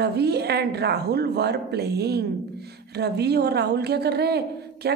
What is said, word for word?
Ravi and Rahul were playing. Ravi और राहुल क्या कर रहे हैं? क्या